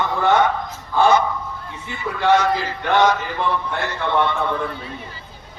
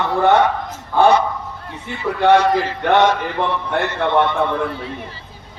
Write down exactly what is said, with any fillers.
अब किसी प्रकार के डर एवं भय का वातावरण नहीं है।